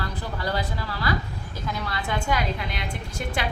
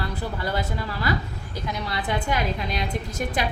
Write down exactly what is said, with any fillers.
মাংস ভালোবাসে না মামা। এখানে মাছ আছে আর এখানে আছে কিসের চাটনি